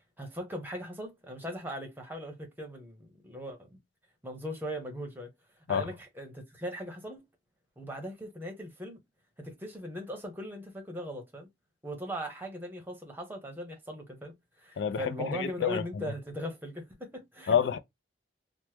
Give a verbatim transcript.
هتفكر بحاجه حصلت. انا مش عايز احرق عليك، فحاول اقول لك كده من اللي هو منظور شويه مجهول شويه. هقول اه. لك انت تتخيل حاجه حصلت، وبعدها كده في نهايه الفيلم هتكتشف ان انت اصلا كل اللي انت فاكره ده غلط، فاهم؟ وطلع حاجه تانية خالص اللي حصلت عشان يحصل له كده، فاهم؟ انا بحبها فالموضوع جامد جدا قوي ان على انت فكرة. تتغفل كده. اه،